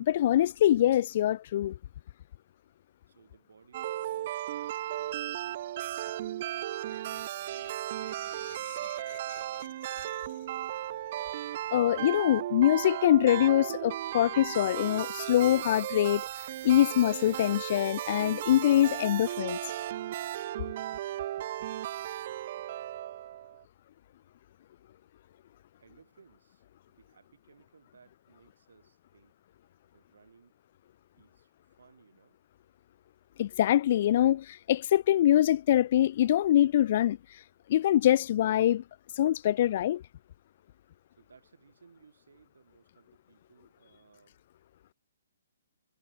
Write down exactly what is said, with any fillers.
But honestly, yes, you're true. So the body responds to Uh, you know, music can reduce uh, cortisol, you know, slow heart rate, ease muscle tension, and increase endorphins. endorphins, the happy chemical that makes us think that running is fun, you know. Exactly, you know, except in music therapy, you don't need to run. You can just vibe. Sounds better, right? So that's the reason you say the most of the people uh,